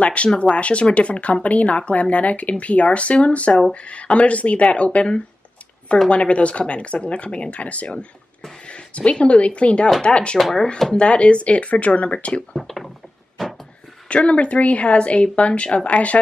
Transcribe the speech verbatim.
collection of lashes from a different company, not Glamnetic, in P R soon. So I'm going to just leave that open for whenever those come in, because I think they're coming in kind of soon. So we completely cleaned out that drawer. That is it for drawer number two. Drawer number three has a bunch of eyeshadow